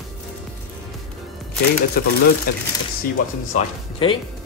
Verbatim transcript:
Okay, let's have a look and let's see what's inside. Okay.